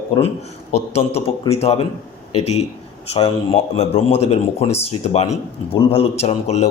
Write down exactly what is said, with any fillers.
করুন, অত্যন্ত উপকৃত হবেন। এটি স্বয়ং ব্রহ্মদেবের মুখনিসৃত বাণী, ভুলভাল উচ্চারণ করলেও